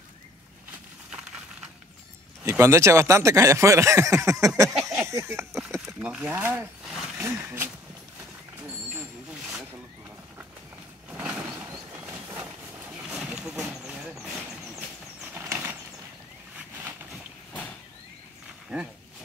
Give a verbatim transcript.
Y cuando echa bastante cae afuera. No, ya. ¿Eh?